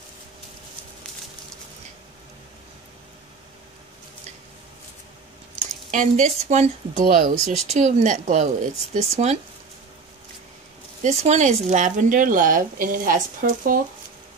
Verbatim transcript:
And this one glows. There's two of them that glow. It's this one. This one is Lavender Love, and it has purple